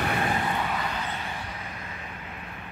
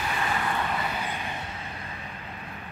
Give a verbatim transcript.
(no speech)